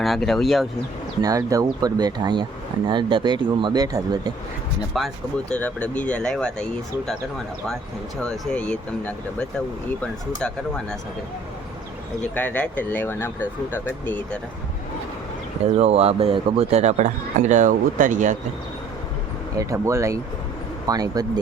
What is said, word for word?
આગળ વહી આવશે અને અડધા ઉપર બેઠા અહીંયા અને અડધા પેટીઓમાં બેઠા જ બધે. અને પાંચ કબૂતર આપણે બીજા લાવ્યા હતા એ છૂટા કરવાના, પાંચ થી છ છે એ તમને આગળ બતાવું. એ પણ છૂટા કરવાના છે, હજી કાલે રાતે જ લાવવાના, આપણે છૂટા કરી દઈએ તરફ. જો આ બધા કબૂતર આપણા આગળ ઉતારી ગયા, હેઠા બોલાવી પાણી ભરી દે.